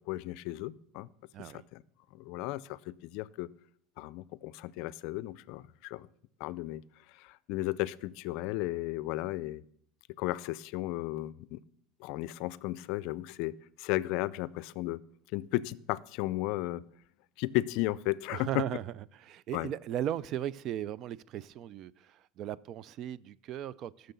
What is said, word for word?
pourrait venir chez eux, hein, parce que Ah oui. certains voilà, ça leur fait plaisir qu'apparemment qu'on qu'on s'intéresse à eux, donc je leur je leur parle de mes de mes attaches culturelles et voilà et les conversations, heu, prend naissance comme ça et j'avoue que c'est c'est agréable. J'ai l'impression de qu'il y a une petite partie en moi, heu, qui pétille en fait. Et et Ouais. la la langue, c'est vrai que c'est vraiment l'expression du de la pensée, du cœur quand tu